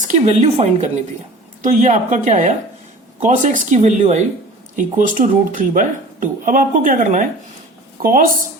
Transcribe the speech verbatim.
की value find करनी थी, तो ये आपका क्या आया, कॉस एक्स की value I equals to root three by two. अब आपको क्या करना है, कॉस